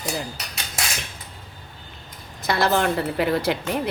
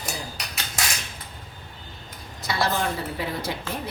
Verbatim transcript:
చాలా బాగుంటుంది పెరుగు చట్నీ.